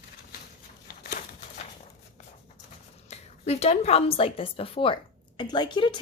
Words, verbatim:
We've done problems like this before. I'd like you to